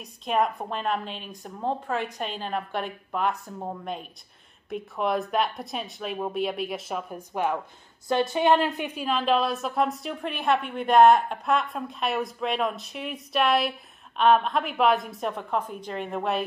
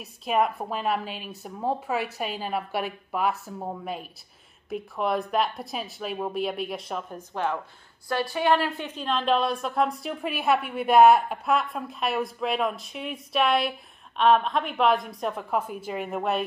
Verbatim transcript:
discount for when I'm needing some more protein and I've got to buy some more meat, because that potentially will be a bigger shop as well. So two hundred fifty-nine dollars. Look, I'm still pretty happy with that. Apart from Kale's bread on Tuesday, um, hubby buys himself a coffee during the week.